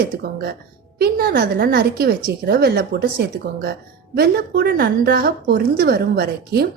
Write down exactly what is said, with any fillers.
சேர்த்துக்கோங்க. பின்னர் அதில் நறுக்கி வச்சுக்கிற வெள்ளைப்பூட்டை சேர்த்துக்கோங்க. வெள்ளைப்பூடு நன்றாக பொரிந்து வரும் வரைக்கும்